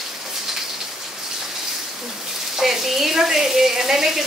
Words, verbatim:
തീയിലോട്ട് എണ്ണയിലേക്ക്